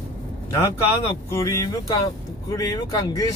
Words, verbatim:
中のクリーム感、クリーム感ぎっ